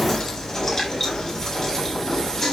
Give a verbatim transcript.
(no speech)